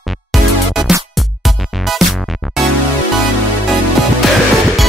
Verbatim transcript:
(no speech)